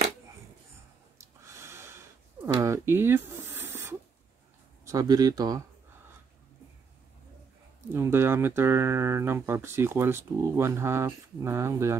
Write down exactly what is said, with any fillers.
uh, if sabi rito yung diameter ng pups equals to one half ng diameter